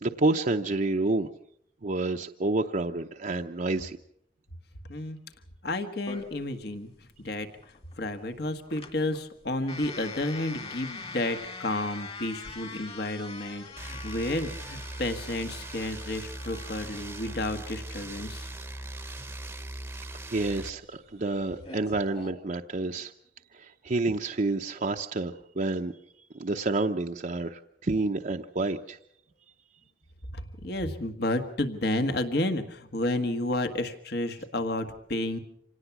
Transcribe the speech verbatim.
The post surgery room was overcrowded and noisy. Hmm, I can imagine that private hospitals, on the other hand, give that calm, peaceful environment where patients can rest properly without disturbance. Yes, the environment matters. Healing feels faster when the surroundings are clean and quiet. Yes, but then again, when you are stressed about paying